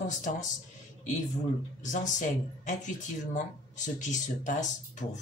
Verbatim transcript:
Constance, il vous enseigne intuitivement ce qui se passe pour vous.